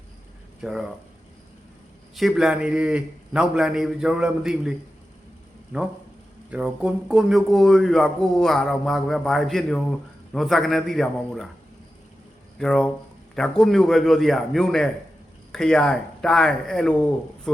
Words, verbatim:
ကျတော့ရှေ့ plan တွေနောက် plan တွေကျွန်တော်လည်းမသိဘူးလေနော်ကျတော့ကိုကိုမျိုးကိုရွာကိုဟာတော့မှာကွာဘာဖြစ်နေနော်စကနေသိတာမဟုတ်လားကျတော့ဒါကိုမျိုးပဲပြောသေးရမျိုးနဲ့ခရိုင်တိုင်းအဲ့လို